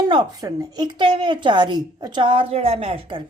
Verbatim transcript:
ਤਿੰਨ ਆਪਸ਼ਨ ਨੇ। ਇੱਕ ਤਾਂ ਇਹ ਅਚਾਰੀ ਅਚਾਰ ਜਿਹੜਾ ਮੈਸ਼ ਕਰਕੇ